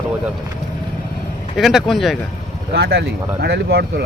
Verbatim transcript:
এখানটা কোন জায়গা? কাঁটালি, কাঁটালি বটতলা।